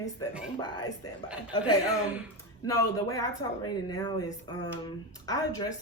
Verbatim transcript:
Stand by, stand by. Okay, um, no, the way I tolerate it now is um, I address